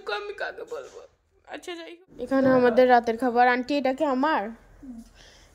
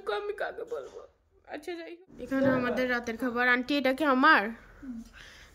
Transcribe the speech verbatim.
আমি কাকে বলবো। আচ্ছা যাই, এখানে আমাদের রাতের খাবার। আন্টি এটা কি আমার?